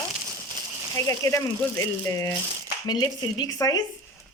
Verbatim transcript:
حاجه كده من جزء من لبس البيك سايز.